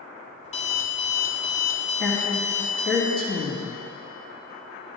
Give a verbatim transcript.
F thirteen.